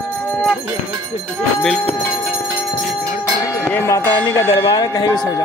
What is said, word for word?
बिल्कुल, ये माता रानी का दरबार है, कहीं भी सो जाओ।